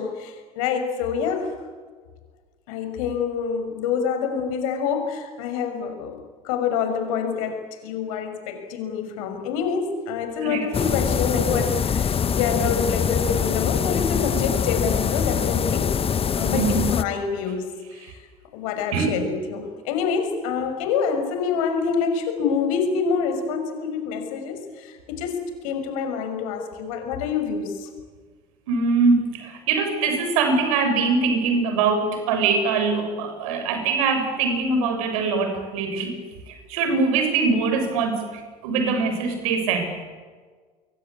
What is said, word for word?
right? So yeah, I think those are the movies. I hope I have uh, covered all the points that you are expecting me from. Anyways, uh, it's a wonderful question. It was general, like this is the it's a subjective, and you know, definitely, uh, but it's my views, what I've shared with you. Anyways, uh, can you answer me one thing? Like, should movies be more responsible with messages? It just came to my mind to ask you. What What are your views? Mm, you know, this is something I've been thinking about a late. A lo- uh, I think I'm thinking about it a lot lately. Should movies be more responsible with the message they send?